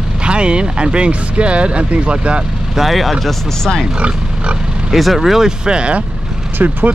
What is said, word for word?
pain and being scared and things like that, they are just the same. Is it really fair to put